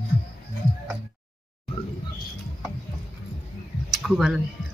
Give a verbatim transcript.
খুব ভালো লাগে।